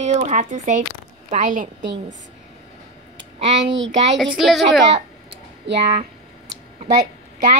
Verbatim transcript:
You have to say violent things. And you guys, it's you can check out. Yeah, but guys.